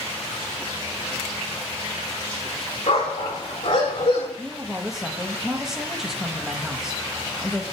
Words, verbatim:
You know, all of a sudden, Mother Sandwich has come to my house. And